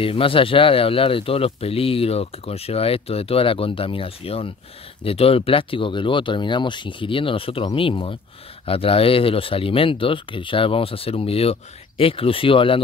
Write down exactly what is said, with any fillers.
Más allá de hablar de todos los peligros que conlleva esto, de toda la contaminación, de todo el plástico que luego terminamos ingiriendo nosotros mismos, ¿eh? a través de los alimentos, que ya vamos a hacer un video exclusivo hablando